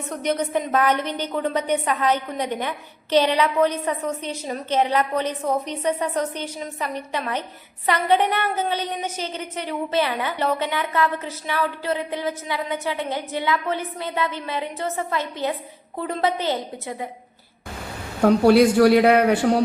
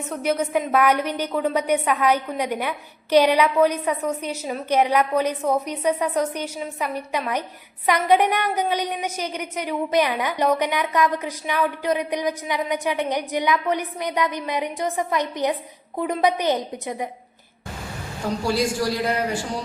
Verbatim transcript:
ഉദ്യോഗസ്ഥൻ ബാലുവിന്റെ കുടുംബത്തെ സഹായിക്കുന്നതിന് കേരള പോലീസ് അസോസിയേഷനും കേരള പോലീസ് ഓഫീസേഴ്സ് അസോസിയേഷനും സംയുക്തമായി സംഘടനാ അംഗങ്ങളിൽ നിന്ന് ശേഖരിച്ച രൂപയാണ് ലോകനാർക്കാവ് കൃഷ്ണ ഓഡിറ്റോറിയത്തിൽ വെച്ച് നടന്ന ചടങ്ങിൽ ജില്ലാ പോലീസ് മേധാവി Merin Joseph I P S കുടുംബത്തെ ഏൽപ്പിച്ചത്. പോലീസ് ജോലിയുടെ വിഷമവും